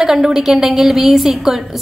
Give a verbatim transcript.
കണ്ടുപിടിക്കേണ്ടെങ്കിൽ v is equal